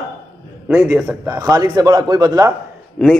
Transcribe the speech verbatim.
नहीं दे सकता है। खालिक से बड़ा कोई बदला नहीं